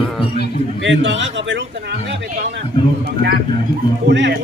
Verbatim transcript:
เป็นตองก็เขาไปลงสนามนะเป็นตองนะตองจากคู่แรก